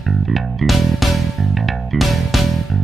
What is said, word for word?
(no speech)